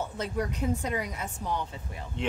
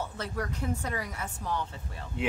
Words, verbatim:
Like, we're considering a small fifth wheel. Yeah.